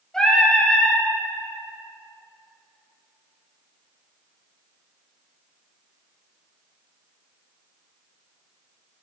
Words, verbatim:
(no speech)